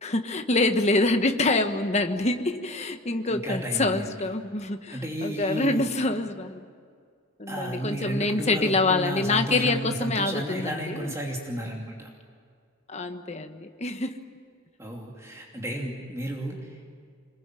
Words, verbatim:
లేదు లేదండి. టైమ్ ఉందండి. ఇంకొక ఇంకా టైమ్ ఉంది. సంవత్సరం. అంటే ఈ ఒక ఈ రెండు సంవత్సరాలు ఆహ్, ఉందండి. మీ కొంచెం రెండు నేను కుటుంబాలు సెటిల్ ఉన్న అవ్వాలండి. నా కెరియర్ సంతోషాన్ని, కోసమే సంతోషాన్ని ఇలానే ఆగుతుందండి. కొనసాగిస్తున్నారనమాట. అంతే అండి. ఓహ్! అంటే మీరు